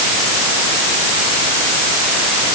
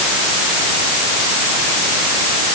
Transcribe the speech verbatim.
(no speech)